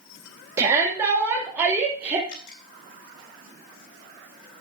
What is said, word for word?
ten dollars? Are you kidding?